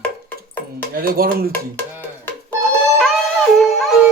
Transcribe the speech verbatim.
গরম লুচি।